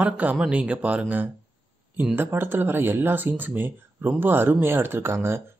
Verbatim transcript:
மறக்காமல் நீங்கள் பாருங்கள். இந்த படத்தில் வர எல்லா சீன்ஸுமே ரொம்ப அருமையாக எடுத்திருக்காங்க.